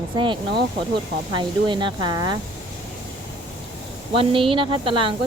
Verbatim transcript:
แทรกเนาะขอโทษขออภัยด้วยนะคะวันนี้นะคะตารางก็